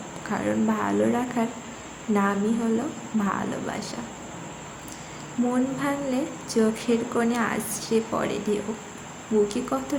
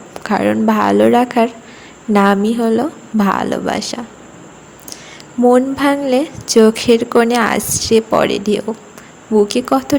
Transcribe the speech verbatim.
কারণ ভালো রাখার নামই হলো ভালোবাসা। মন ভাঙলে চোখের কোণে আছড়ে পড়ে ঢেউ, বুকে কত